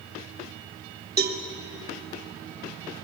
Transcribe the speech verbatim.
(no speech)